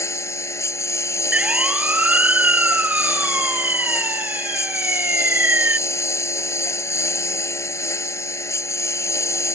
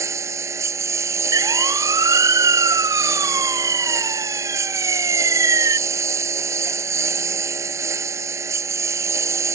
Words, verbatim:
(no speech)